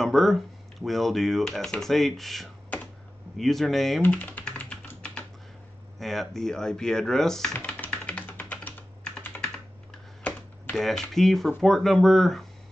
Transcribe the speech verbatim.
number, we'll do S S H username at the I P address, dash P for port number,